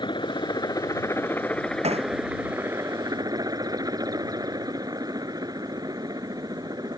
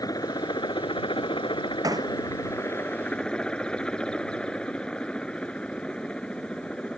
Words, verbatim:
(no speech)